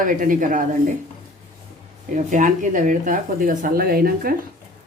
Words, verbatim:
పెట్టనిక రాదండి. ఇక ఫ్యాన్ కింద పెడతా, కొద్దిగా చల్లగా అయినాక